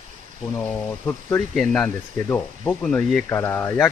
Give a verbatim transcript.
この鳥取県なんですけど、僕の家から約